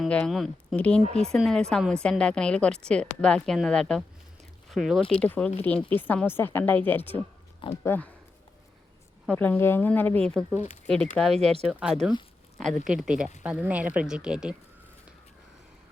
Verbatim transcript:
കിഴങ്ങും green peas എന്നുള്ള സമൂസ ഉണ്ടാക്കണമെങ്കിൽ കുറച്ച് ബാക്കി വന്നതാട്ടോ. Full കൊട്ടിയിട്ട് full green peas samosa ആക്കണ്ട വിചാരിച്ചു. അപ്പോൾ ഉരുളൻകിഴങ്ങ് നല്ല ബീഫൊക്കെ എടുക്കാൻ വിചാരിച്ചു. അതും അതൊക്കെ എടുത്തില്ല. അപ്പം അത് നേരെ ഫ്രിഡ്ജിൽ കയറ്റി